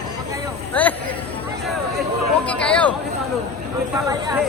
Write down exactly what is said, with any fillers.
Okay kayo. Okay kayo.